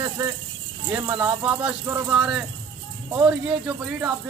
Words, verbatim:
से ये मुनाफा बख्श कारोबार है। और ये जो ब्रीड आप